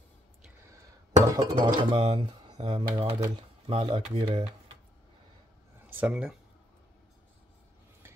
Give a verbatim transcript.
ونحط معه كمان ما يعادل معلقة كبيرة سمنة.